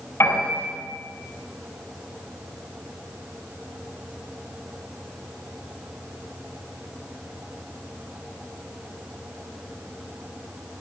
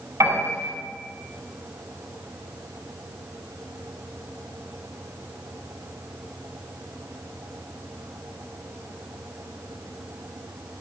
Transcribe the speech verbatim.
(no speech)